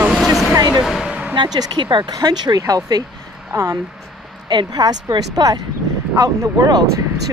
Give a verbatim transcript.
just kind of not just keep our country healthy um, and prosperous, but out in the world to